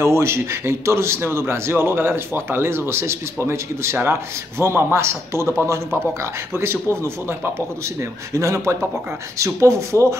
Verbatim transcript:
hoje em todos os cinemas do Brasil. Alô, galera de Fortaleza, vocês principalmente aqui do Ceará, vamos a massa toda para nós não papocar, porque se o povo não for, nós papoca do cinema, e nós não pode papocar. Se o povo for,